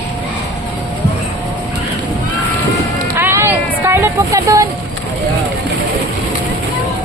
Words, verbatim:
Ay, Scarlett, huwag ka dun.